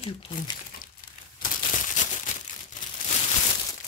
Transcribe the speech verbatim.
Du coup.